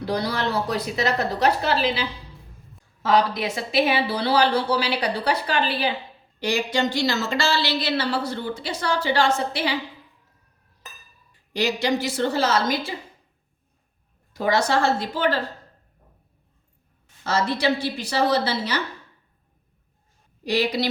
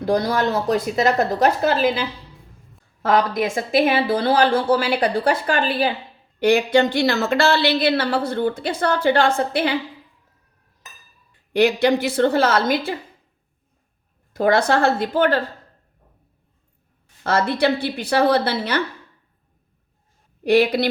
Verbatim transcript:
दोनों आलूओं को इसी तरह कद्दूकश कर लेना है। आप देख सकते हैं दोनों आलूओं को मैंने कद्दूकश कर लिया है। एक चमची नमक डाल लेंगे, नमक ज़रूरत के हिसाब से डाल सकते हैं। एक चमची सुर्ख लाल मिर्च, थोड़ा सा हल्दी पाउडर, आधी चमची पिसा हुआ धनिया, एक